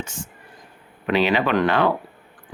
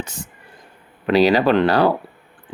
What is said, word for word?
இப்போ நீங்கள் என்ன பண்ணுன்னா